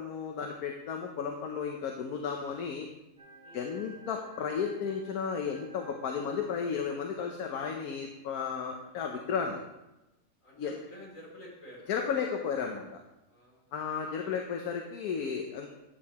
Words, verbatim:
దాన్ని పెడతాము, పొలం పనిలో ఇంకా దున్నుదాము అని ఎంత ప్రయత్నించినా, ఎంత ఒక పది మంది ప్రయ ఇరవై మంది కలిసి ఆ రాయిని ప అంటే ఆ విగ్రహాన్ని అంటే ఎ వెంటనే జరపలేకపోయారు. జరపలేకపోయారనమాట. ఆ! జరపలేకపోయేసరికి అన్